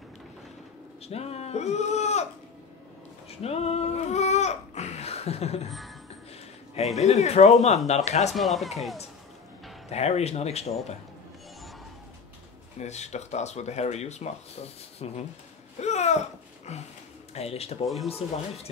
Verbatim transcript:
Schnapp! Schnapp! Hey, wie ein Pro-Mann, der kein Mal runtergeht. Der Harry ist noch nicht gestorben. Das ist doch das, was der Harry ausmacht. So. Mhm. Er ist der Boy who survived.